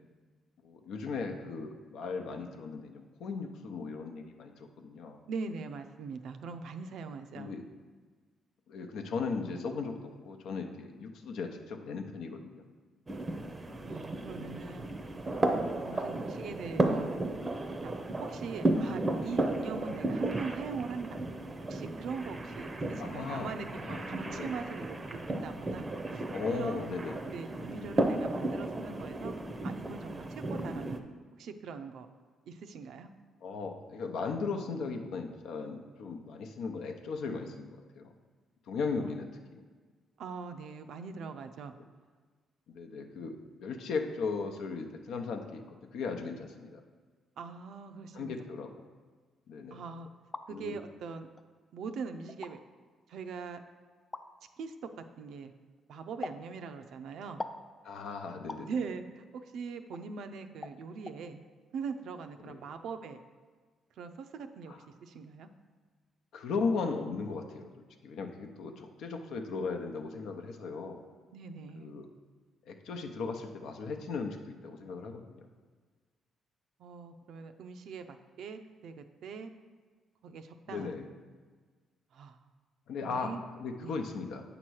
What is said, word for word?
뭐 요즘에 그 말 많이 들었는데 이제 코인 육수 뭐 이런 얘기 많이 들었거든요. 네네. 맞습니다. 그런 거 많이 사용하죠. 근데 예 근데 저는 인제 써 본 적도 없고 저는 이렇게 육수도 제가 직접 내는 편이거든요. 어 그러면은 어 음식에 대해서 혹시 '아 이 양념은 내가 한 번 사용을 한다.' 혹시 그런 거 혹시 있으신가요? 나만의 비법 감칠맛을 낸다거나 어 이런 네네. 네 재료를 내가 만들어 쓰는 거에서 '아 이건 정말 최고다.' 혹시 그런 거 있으신가요? 어 그러니까 만들어 쓴다기보다는 일단 좀 많이 쓰는 건 액젓을 많이 쓰는 것 같아요. 동양 요리는 특히. 어 네. 많이 들어가죠. 네. 네네. 그 멸치 액젓을 베트남산 게 있거든요. 그게 아주 괜찮습니다. 아 그러시군요. 삼계표라고. 네네. 아 그게 그 어떤 모든 음식에 왜 저희가 치킨 스톡 같은 게 마법의 양념이라 그러잖아요. 아 네네네. 네. 혹시 본인만의 그 요리에 항상 들어가는 그런 네. 마법의 그런 소스 같은 게 혹시 아 있으신가요? 그런 건 없는 것 같아요 솔직히. 왜냐면 그게 또 적재적소에 들어가야 된다고 생각을 해서요. 네네. 그 액젓이 들어갔을 때 맛을 해치는 음식도 있다고 생각을 하거든요. 어 그러면은 음식에 맞게 그때그때 거기에 적당한 네네. 아 근데 아 굉장히 근데 그거 네. 있습니다.